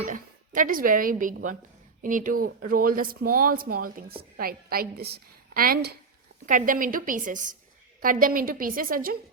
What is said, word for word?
that is very big one. We need to roll the small small things, right, like this, and cut them into pieces. Cut them into pieces, Arjun.